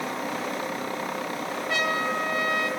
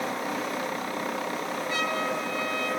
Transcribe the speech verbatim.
(no speech)